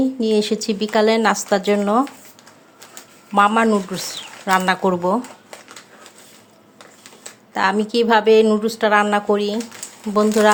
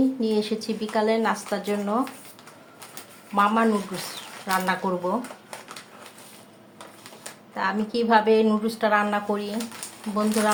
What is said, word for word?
নিয়ে এসেছি বিকালে নাস্তার জন্য মামা নুডলস রান্না করব। তা আমি কিভাবে নুডলসটা রান্না করি বন্ধুরা